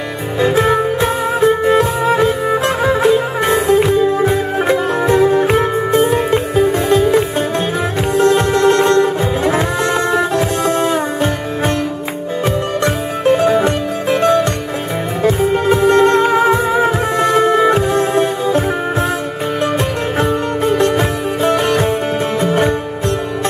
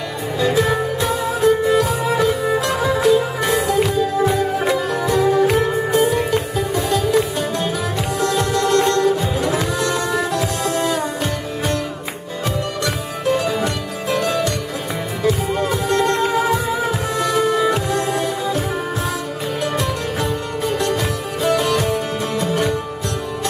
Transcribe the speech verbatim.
(no speech)